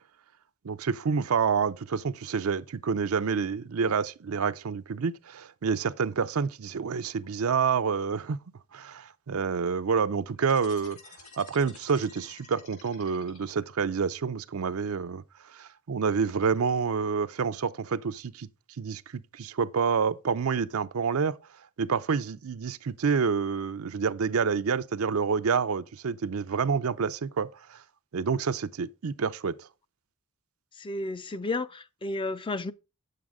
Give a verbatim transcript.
Donc c'est fou, enfin, de toute façon, tu sais, tu connais jamais les, les, réactions, les réactions du public, mais il y a certaines personnes qui disaient « ouais, c'est bizarre euh... ». euh, voilà, mais en tout cas, euh, après tout ça, j'étais super content de, de cette réalisation, parce qu'on avait, euh, on avait vraiment euh, fait en sorte, en fait, aussi qu'ils qu'ils discutent, qu'ils soient pas... Par moments, il était un peu en l'air, mais parfois, ils, ils discutaient, euh, je veux dire, d'égal à égal, c'est-à-dire le regard, tu sais, était bien, vraiment bien placé, quoi. Et donc ça, c'était hyper chouette. C'est c'est bien. Et enfin, je